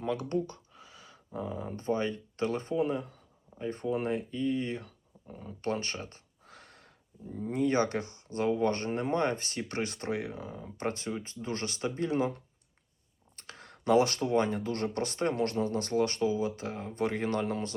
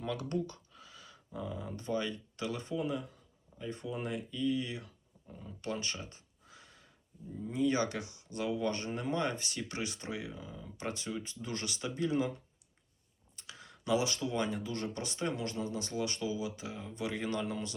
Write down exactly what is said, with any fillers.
MacBook, два телефони, айфони і планшет. Ніяких зауважень немає, всі пристрої працюють дуже стабільно. Налаштування дуже просте, можна налаштовувати в оригінальному